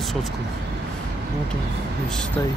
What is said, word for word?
Соцкую. Вот он весь стоит.